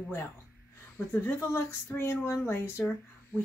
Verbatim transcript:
well. With the Vivilux three in one laser, we